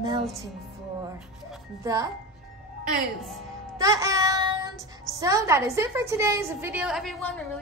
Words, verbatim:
melting for the ends. The end. So that is it for today's video, everyone.